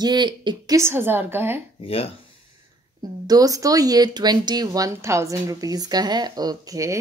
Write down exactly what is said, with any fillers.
ये इक्कीस हजार का है या दोस्तों, ये ट्वेंटी वन थाउजेंड रुपीज का है। ओके